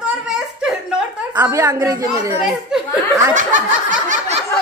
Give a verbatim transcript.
अभी अंग्रेजी में दे रहे हैं आज